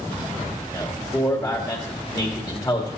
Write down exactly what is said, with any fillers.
you know, for environmental intelligence.